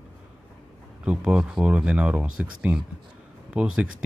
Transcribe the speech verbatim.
two power four வந்து என்ன வரும் sixteen. இப்போ sixteen